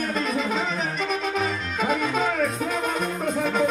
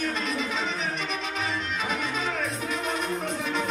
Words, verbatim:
(no speech)